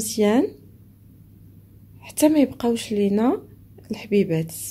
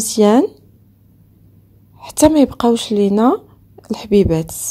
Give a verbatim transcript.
مزيان حتى ما يبقاوش لينا الحبيبات.